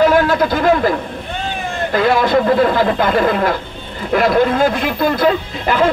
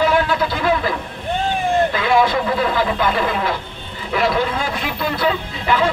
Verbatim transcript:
বলবেন না তো কি বলবেন? এরা অসভ্যদের ফাঁদে পা দেবেন না, এরা ধর্মীয় দিকে তুলছে। এখন